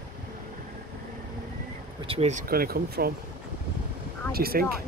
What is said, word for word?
Which way is it going to come from? Do you think?